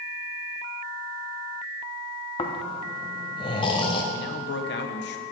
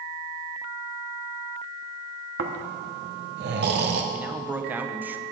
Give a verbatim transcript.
now broke out in